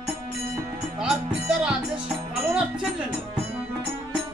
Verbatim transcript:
তার পিতার আদেশ ভালো রাখছেন না।